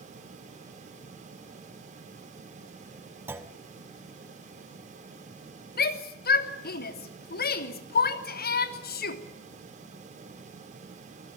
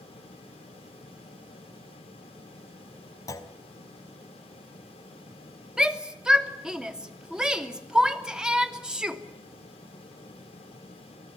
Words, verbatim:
Mister Penis, please point and shoot.